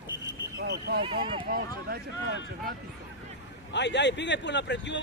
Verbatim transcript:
Faul, faul, dobro, faul će, daj će faul će, vrati se. Ajde, ajde, bigaj po napred,